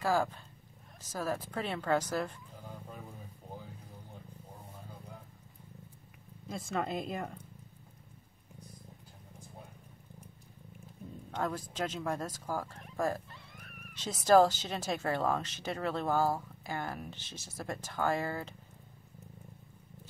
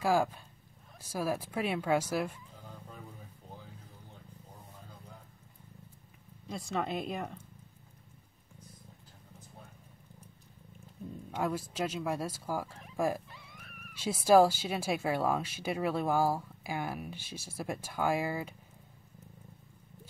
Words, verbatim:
up. So that's pretty impressive. Uh, probably would have been four, because it was like four when I got back. It's not eight yet. It's like ten minutes away. I was judging by this clock, but she still, she didn't take very long. She did really well, and she's just a bit tired.